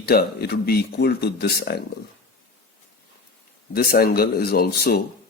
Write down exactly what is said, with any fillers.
it would be equal to this angle. This angle is also